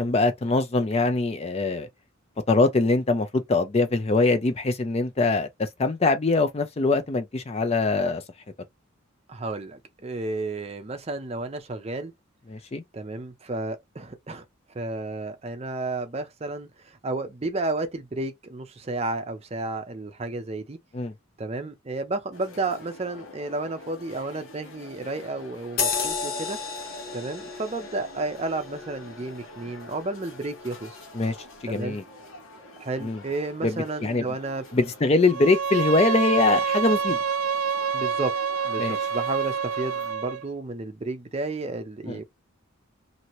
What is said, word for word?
بقى تنظّم يعني آآ فترات اللي أنت المفروض تقضّيها في الهواية دي، بحيث إن أنت تستمتع بيها وفي نفس الوقت ما تجيش على صحتك؟ هاقول لك، آآ مثلًا لو أنا شغّال ماشي، تمام، ف فأنا مثلًا أو بيبقى أوقات البريك نُص ساعة أو ساعة الحاجة زي دي، إمم، تمام، آآ باخ بابدأ مثلًا آآ لو أنا فاضي أو أنا دماغي رايقة و ومبسوط وكده، تمام، فبابدأ أ ألعب مثلًا جيم اتنين عقبال ما البريك يخلص، ماشي تمام، جميل، حلو، إمم، آآ ب بت مثلًا لو يعني أنا في بتستغل البريك في الهواية اللي هي حاجة مفيدة، بالضبط، بالضبط، ماشي، باحاول أستفيد برضه من البريك بتاعي ال إمم،